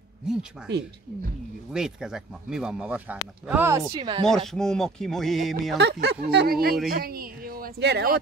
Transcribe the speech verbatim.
Nincs más? Nincs. Vétkezek ma. Mi van ma vasárnap? Az simán. Morsmó, moki, mohémian, kipúri. Gyere, ott